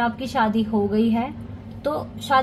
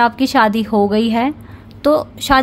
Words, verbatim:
आपकी शादी हो गई है तो शादी